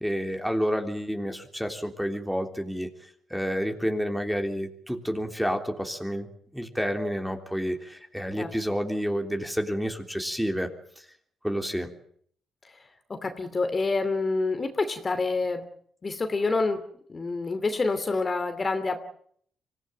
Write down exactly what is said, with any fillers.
E allora lì mi è successo un paio di volte di, ehm, riprendere magari tutto d'un fiato, passami il il termine, no, poi, ehm, gli Certo. episodi o delle stagioni successive. Quello sì. Ho capito. Ehm, mi puoi citare visto che io non mhmm, invece non sono una grande a